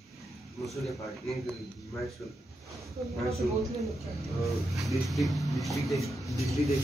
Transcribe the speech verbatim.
district district district